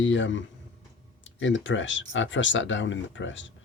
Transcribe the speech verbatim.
um, in the press. I press that down in the press.